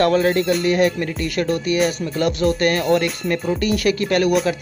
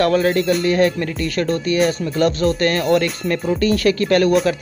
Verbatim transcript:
towel ready कर ली है, एक मेरी टी शर्ट होती है, इसमें ग्लव्स होते हैं और एक इसमें प्रोटीन शेक की पहले हुआ करती